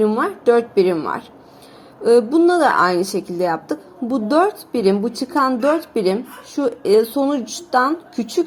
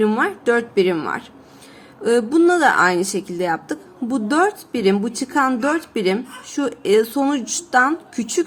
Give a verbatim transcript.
birim var, dört birim var. Bununla da aynı şekilde yaptık. Bu dört birim, bu çıkan dört birim şu sonuçtan küçük